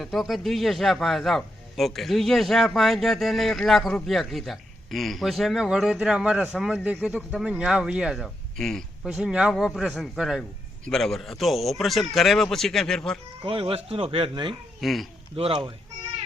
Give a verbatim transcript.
તો કે ડીજે શાહ પાસે જાઓ. ઓકે. ડીજે શાહ પાસે ગયા તેને એક લાખ રૂપિયા કીધા. પછી અમે વડોદરા અમારા સંબંધી કીધું કે તમે ન્યા વૈયા જાઓ. પછી ન્યા ઓપરેશન કરાવ્યું. બરાબર. તો ઓપરેશન કરાવ્યા પછી કઈ ફેરફાર? કોઈ વસ્તુનો ભેદ નહીં. દોરા હોય